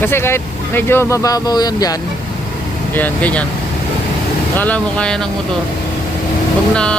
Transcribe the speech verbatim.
Kasi kahit medyo mababaw yan dyan, yan, ganyan, akala mo kaya ng motor. Pag na